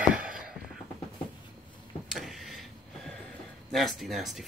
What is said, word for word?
Nasty, nasty